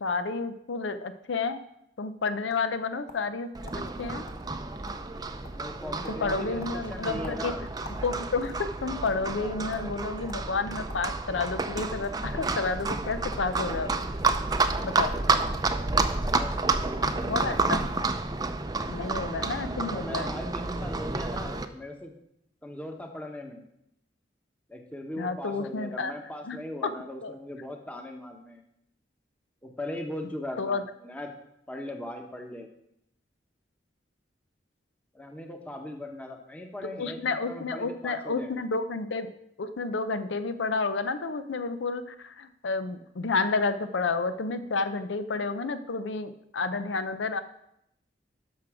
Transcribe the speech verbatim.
सारे स्कूल अच्छे हैं, तुम पढ़ने वाले बनो, सारे स्कूल अच्छे हैं, तुम पढ़ोगे तुम तुम पढ़ोगे ना, बोलोगे भगवान में पास करा दो, ये सब पास करा दो, कैसे पास हो जाओगे? बहुत अच्छा नहीं होगा ना, मेरे से कमजोर था पढ़ने में, फिर भी वो हाँ, पास तो हो गया, मैं पास नहीं हुआ ना, तो उसने मुझे बहुत ताने मारने, वो पहले ही बोल चुका तो था, पढ़ ले भाई पढ़ ले, हमें को काबिल बनना था, नहीं पढ़ेंगे। तो उसने उसने उसने उसने दो घंटे उसने दो घंटे भी पढ़ा होगा ना, तो उसने बिल्कुल ध्यान लगा के पढ़ा होगा, तुम्हें चार घंटे ही पढ़े होंगे ना, तो भी आधा ध्यान उधर